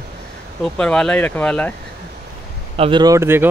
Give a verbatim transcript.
ऊपर वाला ही रखवाला है। अब रोड देखो